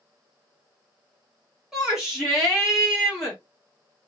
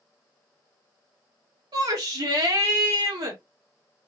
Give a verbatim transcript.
For shame!